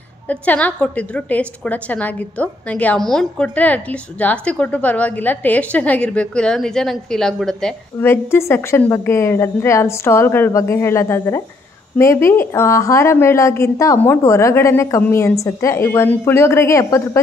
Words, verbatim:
ಚೆನ್ನಾಗಿ ಕೊಟ್ಟಿದ್ರು, ಟೇಸ್ಟ್ ಕೂಡ ಚೆನ್ನಾಗಿತ್ತು. ನನಗೆ ಅಮೌಂಟ್ ಕೊಟ್ಟರೆ ಅಟ್ಲೀಸ್ಟ್ ಜಾಸ್ತಿ ಕೊಟ್ಟರು ಪರವಾಗಿಲ್ಲ, ಟೇಸ್ಟ್ ಚೆನ್ನಾಗಿರಬೇಕು, ಇಲ್ಲ ನಿಜ ನಂಗೆ ಫೀಲ್ ಆಗಿಬಿಡುತ್ತೆ. ವೆಜ್ ಸೆಕ್ಷನ್ ಬಗ್ಗೆ ಹೇಳೋದಂದರೆ ಅಲ್ಲಿ ಸ್ಟಾಲ್ಗಳ ಬಗ್ಗೆ ಹೇಳೋದಾದರೆ ಮೇ ಬಿ ಆಹಾರ ಮೇಳಗಿಂತ ಅಮೌಂಟ್ ಹೊರಗಡೆನೇ ಕಮ್ಮಿ ಅನಿಸುತ್ತೆ. ಈಗ ಒಂದು ಪುಳಿಯೋಗರೆಗೆ ಎಪ್ಪತ್ತು ರೂಪಾಯಿ